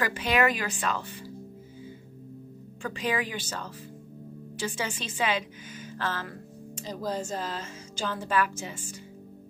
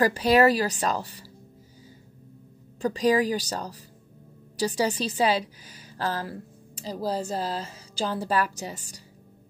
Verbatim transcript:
Prepare yourself. Prepare yourself. Just as he said, um, it was uh, John the Baptist.